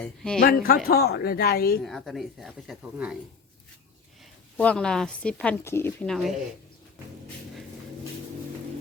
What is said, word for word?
มันเขาทอดละใดเอาตอนนี้เอาไปใส่ถุงไหนพวงละสิบพันกี่พี่น้อง